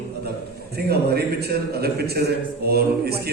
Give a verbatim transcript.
think हमारी picture अलग picture है और इसकी